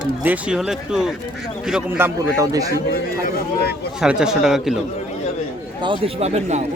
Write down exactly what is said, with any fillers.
দেশি হলে একটু কীরকম দাম পড়বে? তাও দেশি সাড়ে চারশো টাকা কিলো। তাও দেশি পাবেন না।